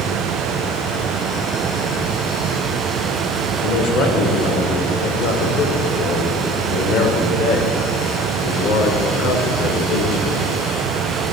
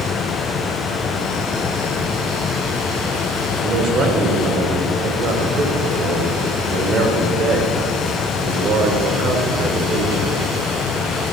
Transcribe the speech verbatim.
American today, large